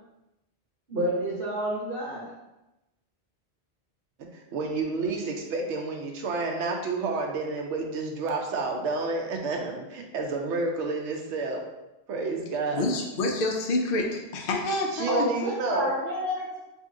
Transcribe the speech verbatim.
But it's all of God. When you least expect and when you're trying not too hard, then the weight just drops off, don't it? As a miracle in itself. Praise God. What's what's your secret? She don't My even know. secret is